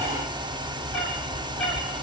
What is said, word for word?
(no speech)